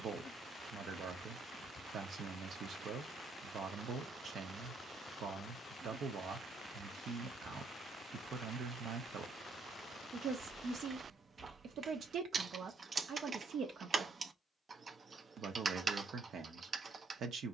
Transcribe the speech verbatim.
bolt, muttered Arthur, glancing on my two screws. Bottom bolt, chain, bar, double lock, and key out. He put under my pillow. Because, you see, if the bridge did crumple up, I want to see it crumple. By the labor of her hands, had she